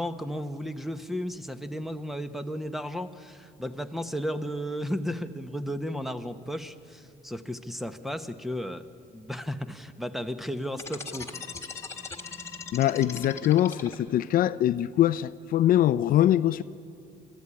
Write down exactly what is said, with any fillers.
comment vous voulez que je fume, si ça fait des mois que vous m'avez pas donné d'argent. Donc maintenant, c'est l'heure de, de, de me redonner mon argent de poche. Sauf que ce qu'ils savent pas, c'est que euh, bah, bah t'avais prévu un stock pour. Bah exactement, c'était le cas. Et du coup, à chaque fois, même en renégociant